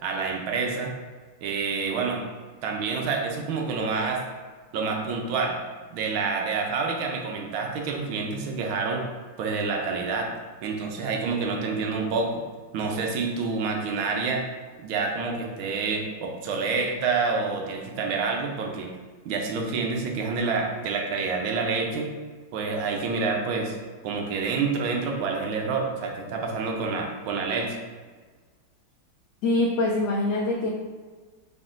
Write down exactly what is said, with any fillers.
a la empresa. Eh, bueno, también, o sea, eso es como que lo más, lo más puntual. De la, de la fábrica me comentaste que los clientes se quejaron pues de la calidad. Entonces ahí como que no te entiendo un poco. No sé si tu maquinaria ya como que esté obsoleta o tienes que cambiar algo, porque ya si los clientes se quejan de la, de la calidad de la leche, pues hay que mirar pues como que dentro, dentro cuál es el error, o sea, qué está pasando con la, con la leche. Sí, pues imagínate que